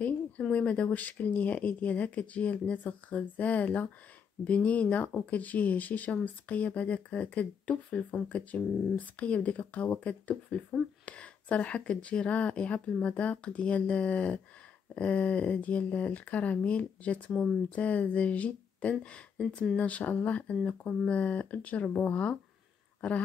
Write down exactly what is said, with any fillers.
صافي. المهم هذا هو الشكل النهائي ديالها. كتجي البنات غزاله بنينه وكتجي هشيشه مسقيه بهذاك، كتذوب في الفم، كتجي مسقيه بديك القهوه كتذوب في الفم صراحه، كتجي رائعه بالمذاق ديال ديال الكراميل، جات ممتازه جدا. نتمنى ان شاء الله انكم تجربوها.